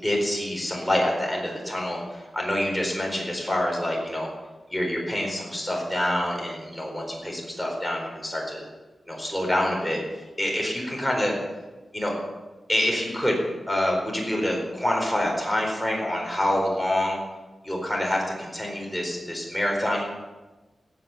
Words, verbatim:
did see some light at the end of the tunnel. I know you just mentioned as far as like, you know, you're you're paying some stuff down and you know, once you pay some stuff down, you can start to, you know, slow down a bit. I- If you can kind of, you know, i- if you could, uh, would you be able to quantify a time frame on how long you'll kind of have to continue this this marathon?